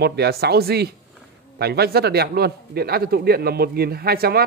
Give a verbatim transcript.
Một vỉa sáu G, thành vách rất là đẹp luôn. Điện áp tiêu thụ điện là một nghìn hai trăm oát.